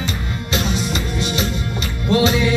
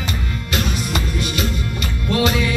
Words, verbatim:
(no speech)